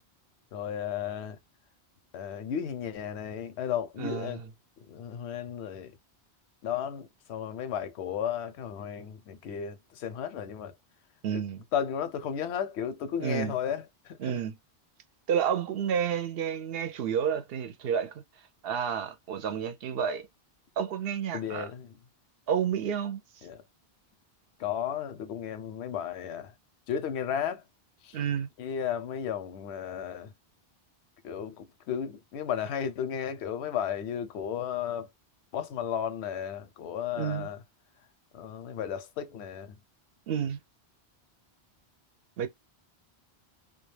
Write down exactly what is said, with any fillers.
rồi à, à, dưới hiên nhà này ở đâu dưới à, à, hoang rồi đó, xong rồi mấy bài của các hồi hoang này kia tôi xem hết rồi, nhưng mà ừ, tên của nó tôi không nhớ hết, kiểu tôi cứ nghe ừ, thôi á. ừ. Tức là ông cũng nghe nghe nghe chủ yếu là thể thể loại cơ- à của dòng nhạc như vậy. Ông có nghe nhạc i đi êm à, đó. Âu Mỹ không? Dạ. Có, tôi cũng nghe mấy bài à, chủ yếu tôi nghe rap Ừ, với à, mấy dòng à, kiểu cũng- cứ nếu bài nào hay thì tôi nghe, kiểu mấy bài như của Post Malone nè, của ừ, à, ờ, mấy bài The Stick nè. ừ. Mấy